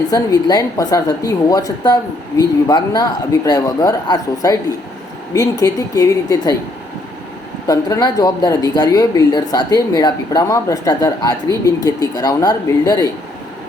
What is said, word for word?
Pension વીજ line પસાર થતી હોવા છતાં વીજ વિભાગના અભિપ્રાય વગર આ સોસાયટી બિનખેતી કેવી રીતે થઈ? તંત્રના જવાબદાર અધિકારીઓએ બિલ્ડર સાથે મેળા પીપળામાં ભ્રષ્ટાચાર આચરી બિનખેતી કરાવનાર બિલ્ડરે